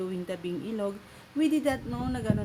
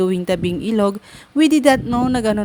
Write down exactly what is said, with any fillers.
tuwing tabing ilog. We did not know na ganun